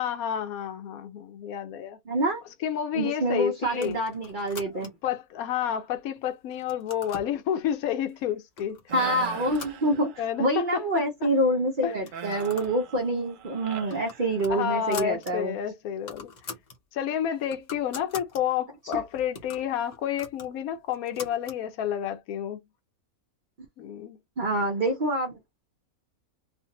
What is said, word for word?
हाँ हाँ हाँ हाँ हाँ, याद आया। है ना, उसकी मूवी ये जिसमें सही वो सारे थी। दांत निकाल देते हैं। पत हाँ, पति पत्नी और वो वाली मूवी सही थी उसकी। हाँ वो है ना। वही ना, वो ऐसे ही रोल में सही रहता है, वो वो फनी ऐसे ही रोल में हाँ सही रहता है ऐसे वो। ऐसे रोल। चलिए मैं देखती हूँ ना फिर अच्छा कोऑपरेटिव, हाँ कोई एक मूवी ना कॉमेडी वाला ही ऐसा लगाती हूँ। हम्म, हाँ देखो आप।